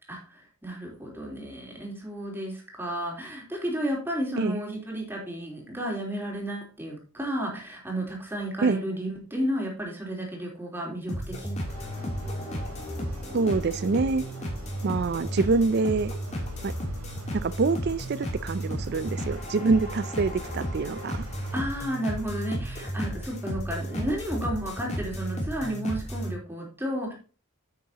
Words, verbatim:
あ、なるほどね。そうですか。だけどやっぱりそええ、の一人旅がやめられないっていうか、あのたくさん行かええ、れる理由っていうのはやっぱりそれだけ旅行が魅力的な。そうですね。まあ、自分で、ま、なんか冒険してるって感じもするんですよ。自分で達成できたっていうのが。ああ、なるほどね。あ、そっかそっか。何もかも分かってるそのツアーに申し込む旅行と、